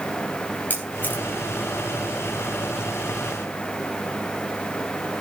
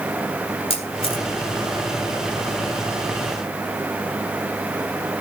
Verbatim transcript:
(no speech)